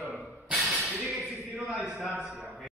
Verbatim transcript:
Tiene que existir una distancia, ¿ok?